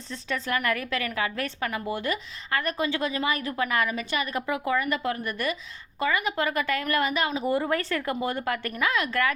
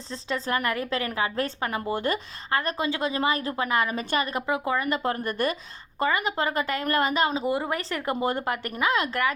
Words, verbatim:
சிஸ்டர்ஸ்லாம் நிறைய பேர் எனக்கு அட்வைஸ் பண்ணும்போது அதை கொஞ்சம் கொஞ்சமாக இது பண்ண ஆரம்பித்தேன். அதுக்கப்புறம் குழந்தை பிறந்தது. குழந்தை பிறக்க டைமில் வந்து அவனுக்கு ஒரு வயசு இருக்கும்போது பார்த்திங்கன்னா கிராஜுவேட்